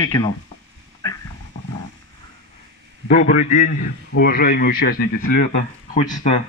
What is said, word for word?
Добрый день, уважаемые участники слета. Хочется